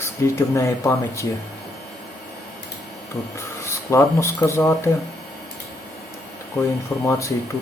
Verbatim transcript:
Скільки в неї пам'яті, тут складно сказати. Такої інформації тут